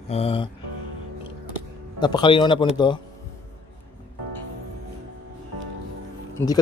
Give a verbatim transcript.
Uh, napakalinaw na po nito. Hindi ko